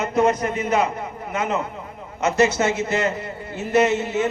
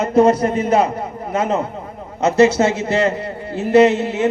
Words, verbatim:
ಹತ್ತು ವರ್ಷದಿಂದ ನಾನು ಅಧ್ಯಕ್ಷನಾಗಿದ್ದೆ. ಹಿಂದೆ ಇಲ್ಲಿ